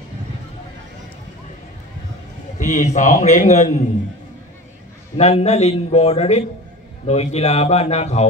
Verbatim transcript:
ที่สองเหรียญเงินนันนลินโบนริศหน่วยกีฬาบ้านนาเขา